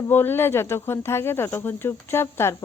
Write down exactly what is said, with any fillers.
বললে যতক্ষণ থাকে ততক্ষণ চুপচাপ, তারপর